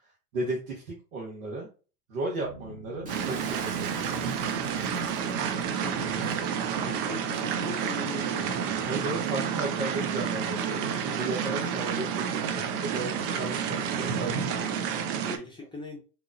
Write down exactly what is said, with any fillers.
Dedektiflik oyunları, rol yapma oyunları çok çok Oyunların farklı karakterleri canlandırıyoruz. Bu yaparak sağlayabiliyoruz. Bu da şekli ne